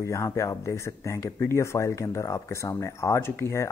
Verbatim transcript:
यहाँ पे आप देख सकते हैं कि पीडीएफ फाइल के अंदर आपके सामने आ चुकी है।